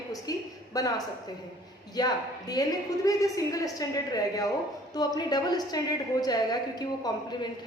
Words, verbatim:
उसकी बना सकते हैं। या डीएनए खुद भी यदि सिंगल स्टैंडर्ड रह गया हो तो अपनी डबल स्टैंडर्ड हो जाएगा, क्योंकि वो कॉम्प्लीमेंट्री